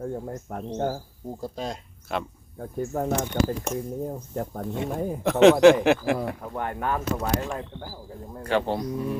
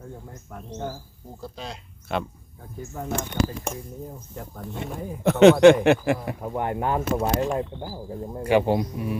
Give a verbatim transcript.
เรายังไม่ฝันก็ปูกระแตครับก็คิดว่าน่าจะเป็นคืนนี้จะฝันใช่ไหมเพราะว่าได้ถวายน้ำถวายอะไรก็ได้ก็ยังไม่ครับผม